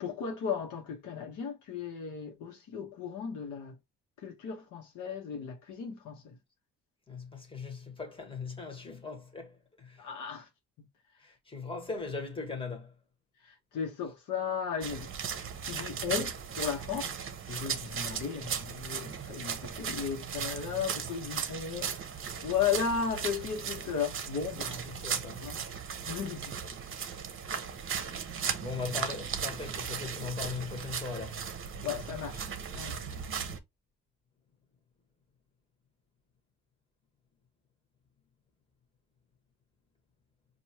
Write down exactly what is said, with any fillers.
Pourquoi toi, en tant que Canadien, tu es aussi au courant de la culture française et de la cuisine française? C'est parce que je suis pas canadien, je suis français. Ah, Je suis français, mais j'habite au Canada. c'est sur ça. je- Tu dis on pour la France. Je vais te demander, euh, pourquoi il est au Canada, pourquoi il dit on? Voilà, ceci est tout cela. Bon, C'est ça. ben, hein. Bon, on va parler. En fait, peut-être qu'on en parle une prochaine fois alors. Ouais, ça marche.